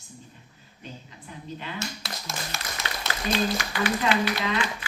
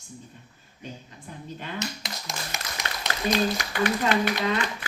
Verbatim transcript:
네, 감사합니다. 네, 감사합니다.